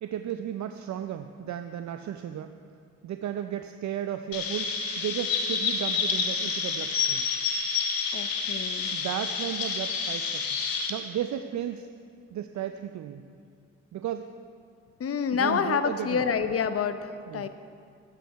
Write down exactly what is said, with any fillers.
it appears to be much stronger than the natural sugar. They kind of get scared or fearful. They just quickly dump it into, into the bloodstream. Okay. That's when the blood spikes up. Now this explains this type three to me. Because Mm, now I don't have a don't get clear it. idea about type.